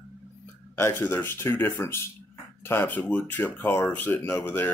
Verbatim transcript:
Actually, there's two different types of wood chip cars sitting over there.